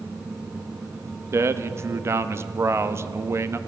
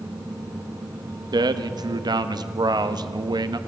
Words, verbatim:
Dead, he drew down his brows in a way not